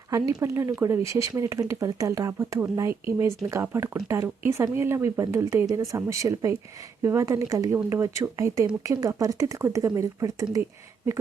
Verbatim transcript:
అన్ని పనులను కూడా విశేషమైనటువంటి ఫలితాలు రాబోతూ ఉన్నాయి. ఇమేజ్ని కాపాడుకుంటారు. ఈ సమయంలో మీ బంధువులతో ఏదైనా సమస్యలపై వివాదాన్ని కలిగి ఉండవచ్చు. అయితే ముఖ్యంగా పరిస్థితి కొద్దిగా మెరుగుపడుతుంది. మీకు